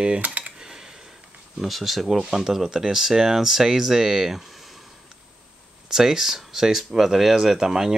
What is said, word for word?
no estoy seguro cuántas baterías sean, seis de seis, seis baterías de tamaño